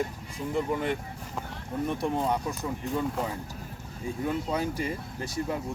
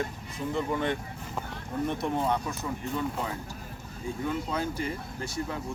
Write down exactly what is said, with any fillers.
সুন্দরবনের অন্যতম আকর্ষণ হিরন পয়েন্ট। এই হিরন পয়েন্টে বেশিরভাগ